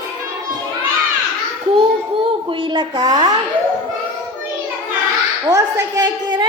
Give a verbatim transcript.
கூ கூ குயிலக்கா ஓசை கேட்கிற